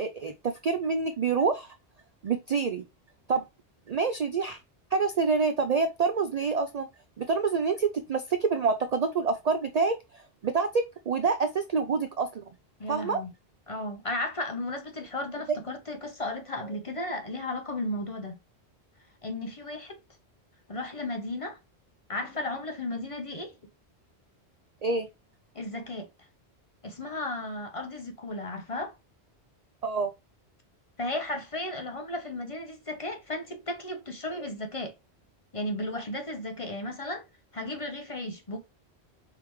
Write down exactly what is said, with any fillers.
التفكير منك بيروح، بتطيري. طب ماشي، دي حاجه سريريه. طب هي بترمز لايه اصلا؟ بترمز ان انت تتمسكي بالمعتقدات والافكار بتاعك بتاعتك، وده اساس لوجودك اصلا. يا فاهمه؟ لهوي. اه انا عارفه بمناسبه الحوار ده، انا افتكرت قصه قريتها قبل كده ليها علاقه بالموضوع ده. ان في واحد راح لمدينه، عارفه العمله في المدينه دي ايه؟ ايه؟ الذكاء. اسمها ارض زيكولا، عارفاها؟ اه. فهي حرفيا العمله في المدينه دي الذكاء، فانت بتاكلي وبتشربي بالذكاء، يعني بالوحدات الذكاء. يعني مثلا هجيب رغيف عيش بو